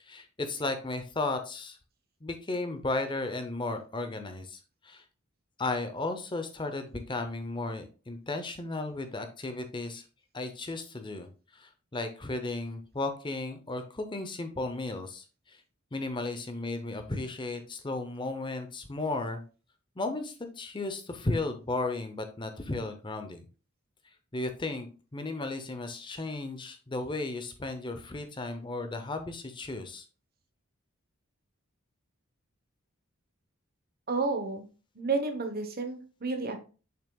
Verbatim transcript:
It's like my thoughts became brighter and more organized. I also started becoming more intentional with the activities I choose to do, like reading, walking, or cooking simple meals. Minimalism made me appreciate slow moments more, moments that used to feel boring but not feel grounding. Do you think minimalism has changed the way you spend your free time or the hobbies you choose? Oh, minimalism really